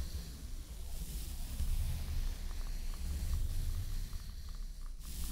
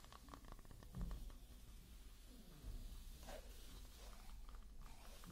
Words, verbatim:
(no speech)